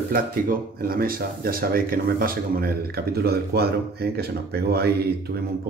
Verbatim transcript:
plástico en la mesa, ya sabéis que no me pase como en el capítulo del cuadro, ¿eh? que se nos pegó ahí y tuvimos un poco